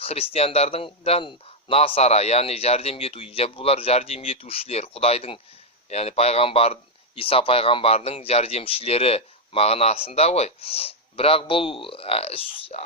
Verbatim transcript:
Hristiyanlardan Nasara, yani jardam etүү, же булар жардам этүүчүлөр, Кудайдын, yani пайгамбар İsa пайгамбардын жардамчылары мағынасында ғой. Бірақ бұл